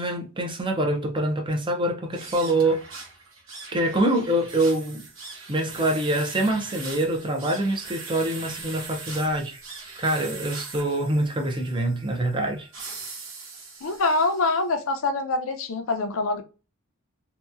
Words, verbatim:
Pensando agora, eu tô parando pra pensar agora porque tu falou que como eu, eu, eu mesclaria ser marceneiro, trabalho no escritório e uma segunda faculdade. Cara, eu estou muito cabeça de vento, na verdade. Não, nada, é só você organizar direitinho, fazer um cronograma.